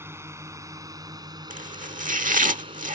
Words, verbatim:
(no speech)